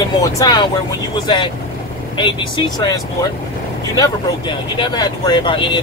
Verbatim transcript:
more time, where when you was at A B C Transport, you never broke down. You never had to worry about any of